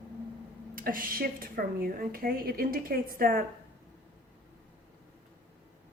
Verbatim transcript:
a shift from you, okay? It indicates that